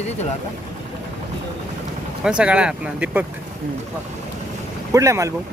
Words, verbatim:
कोणसा गाळा आहे आपला? दीपक. कुठला माल भाऊ?